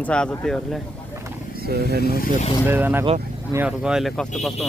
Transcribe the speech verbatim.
आज त्योहरूले सो हेर्नुहोस् यो झुन्डैजनाको यिनीहरूको अहिले कस्तो कस्तो